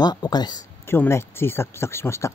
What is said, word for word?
は岡です。今日もね、ついさっき帰宅しました。